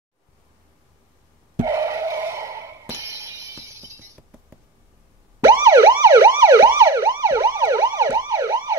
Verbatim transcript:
(no speech)